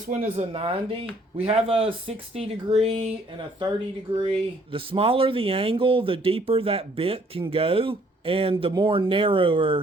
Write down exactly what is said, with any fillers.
This one is a ninety. We have a sixty degree and a thirty degree. The smaller the angle, the deeper that bit can go, and the more narrower